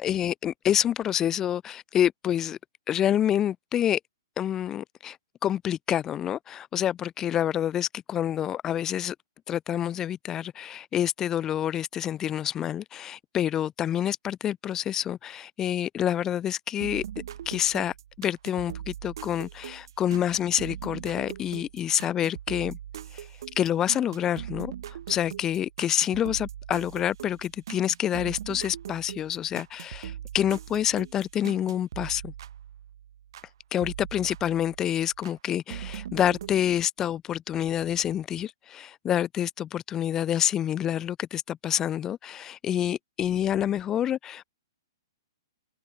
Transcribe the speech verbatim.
Eh, em, es un proceso, eh, pues, realmente, mm, complicado, ¿no? O sea, porque la verdad es que cuando a veces tratamos de evitar este dolor, este sentirnos mal, pero también es parte del proceso. Eh, la verdad es que, eh, quizá verte un poquito con con más misericordia y y saber que que lo vas a lograr, ¿no? O sea, que que sí lo vas a a lograr, pero que te tienes que dar estos espacios, o sea, que no puedes saltarte ningún paso. Que ahorita principalmente es como que darte esta oportunidad de sentir, darte esta oportunidad de asimilar lo que te está pasando y y a la mejor